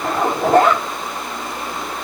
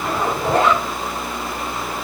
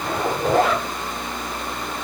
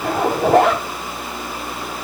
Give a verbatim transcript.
(no speech)